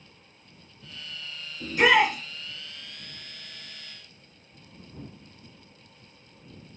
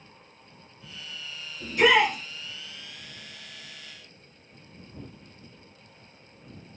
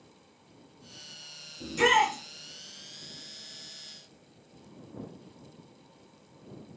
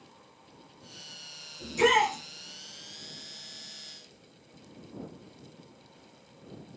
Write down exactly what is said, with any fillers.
Good!